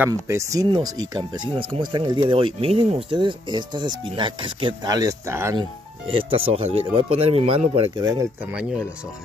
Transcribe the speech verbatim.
Campesinos y campesinas, ¿cómo están el día de hoy? Miren ustedes estas espinacas, ¿qué tal están? Estas hojas, voy a poner mi mano para que vean el tamaño de las hojas.